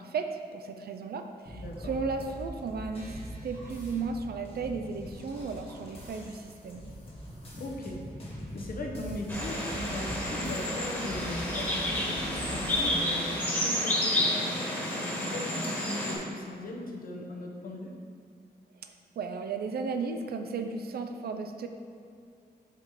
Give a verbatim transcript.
faite pour cette raison-là. Selon la source, on va insister plus ou moins sur la taille des élections ou alors sur les failles du système. Ok. Mais c'est vrai que dans mes qui donne un autre point de vue. Ouais, alors il y a des analyses comme celle du Centre for the Study